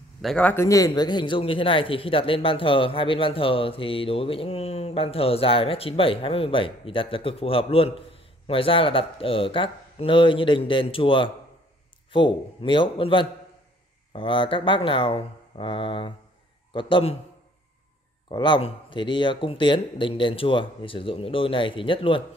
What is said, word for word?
Đấy, các bác cứ nhìn với cái hình dung như thế này thì khi đặt lên ban thờ, hai bên ban thờ thì đối với những ban thờ dài mét chín mươi bảy, hai mét mười bảy thì đặt là cực phù hợp luôn. Ngoài ra là đặt ở các nơi như đình, đền, chùa, phủ, miếu vân vân. À, các bác nào à, có tâm, có lòng thì đi cung tiến đình, đền, chùa thì sử dụng những đôi này thì nhất luôn.